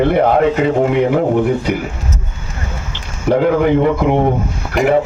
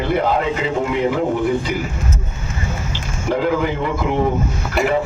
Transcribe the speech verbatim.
ಆರು ಎಕರೆ ಭೂಮಿಯನ್ನು ಓದಿತ್ತಿಲ್ಲ. ನಗರದ ಯುವಕರು ಕ್ರೀಡಾ